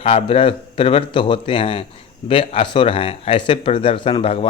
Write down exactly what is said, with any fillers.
प्रवृत्त होते हैं वे असुर हैं। ऐसे प्रदर्शन भगवान